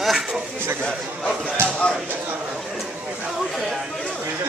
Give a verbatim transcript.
Okay.